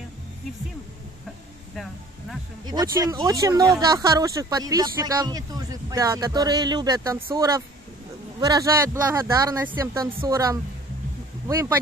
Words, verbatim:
И всем, да, нашим... Очень, очень много хороших подписчиков, тоже да, которые любят танцоров, выражают благодарность всем танцорам. Вы им